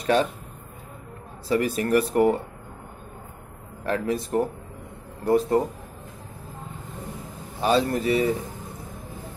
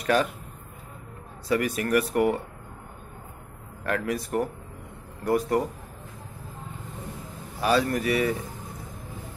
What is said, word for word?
नमस्कार सभी सिंगर्स को, एडमिन्स को, दोस्तों। आज मुझे